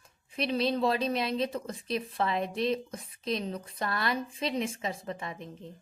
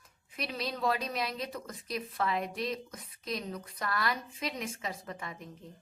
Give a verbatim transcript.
फिर main body में आएंगे तो उसके फायदे, उसके नुकसान, फिर निष्कर्ष बता देंगे।